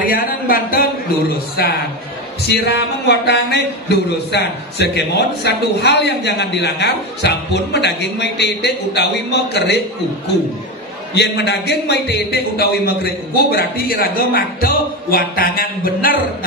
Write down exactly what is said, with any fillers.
Layanan Banten lurusan, siraman watane lurusan. Sekemon satu hal yang jangan dilanggar, sampun medaging mai tete utawi mekerik kuku. Yang medaging mai tete utawi mekerik kuku berarti iraga makdo watangan bener.